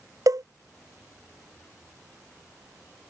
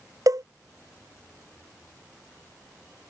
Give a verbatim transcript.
(no speech)